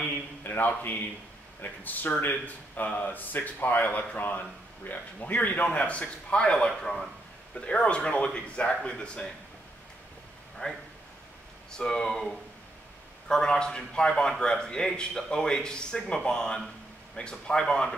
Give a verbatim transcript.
and an alkene in a concerted uh, six pi electron reaction. Well, here you don't have six pi electron, but the arrows are going to look exactly the same. All right? So carbon-oxygen pi bond grabs the H. The O H sigma bond makes a pi bond